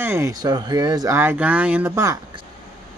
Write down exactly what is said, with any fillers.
Hey, so here's our guy in the box.